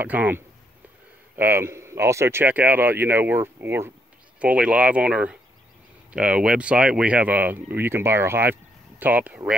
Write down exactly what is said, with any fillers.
dot com. Um, also check out, uh, you know, we're, we're fully live on our uh, website. We have a, you can buy our high top